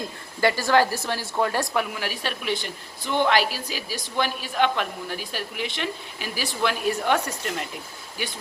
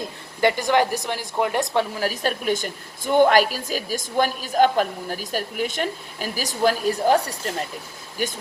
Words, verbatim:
That is why this one is called as pulmonary circulation. So I can say this one is a pulmonary circulation and this one is a systematic. This